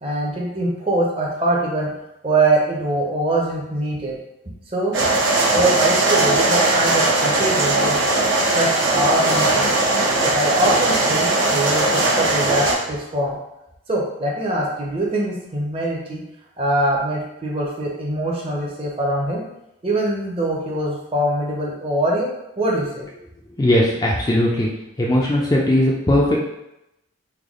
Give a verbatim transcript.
and imposed authority when where it wa- wasn't needed. So, our bicycle is not kind of contribution such our impact. But I often think we will discover that is wrong. So, let me ask you, do you think his humanity uh, made people feel emotionally safe around him, even though he was formidable warrior? What do you say? Yes, absolutely. Emotional safety is a perfect